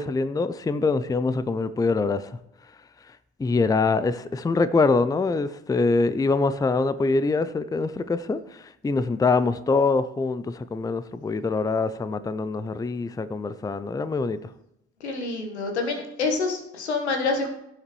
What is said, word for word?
saliendo, siempre nos íbamos a comer pollo a la brasa. Y era, es, es un recuerdo, ¿no? Este, íbamos a una pollería cerca de nuestra casa y nos sentábamos todos juntos a comer nuestro pollito a la brasa, matándonos de risa, conversando. Era muy bonito. Qué lindo. También esas son maneras de